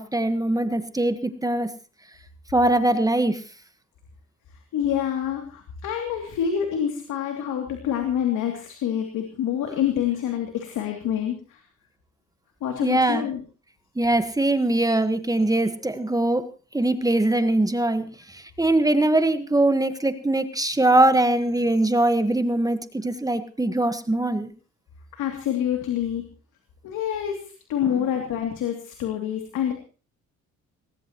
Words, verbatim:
and moment that stayed with us for our life. Yeah, and I feel inspired how to plan my next trip with more intention and excitement. What about Yeah, you? yeah, same here. We can just go any places and enjoy. And whenever we go next, like make sure and we enjoy every moment. It is like big or small. Absolutely. Yes, to more adventure stories and